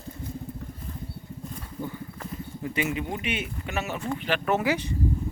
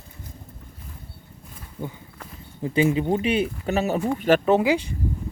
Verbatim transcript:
Oh, ting di budi kena aduh jatuh guys.